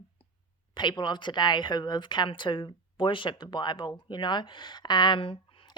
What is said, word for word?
people of today who have come to worship the Bible, you know. Um,